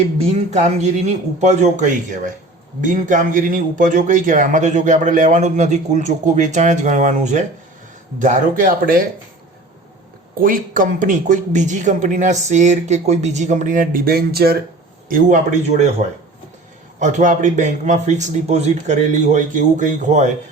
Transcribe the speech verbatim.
બિન કામગીરીની ઉપજો કઈ કહેવાય? બિન કામગીરીની ઉપજો કઈ કહેવાય? આમાં તો જો કે આપણે લેવાનું જ નથી, કુલ ચોખ્ખું વેચાણ જ ગણવાનું છે. ધારો કે આપણે કોઈક કંપની, કોઈક બીજી કંપનીના શેર કે કોઈ બીજી કંપનીના ડિબેન્ચર એવું આપણી જોડે હોય, અથવા આપણી બેંકમાં ફિક્સ ડિપોઝિટ કરેલી હોય કે એવું કંઈક હોય,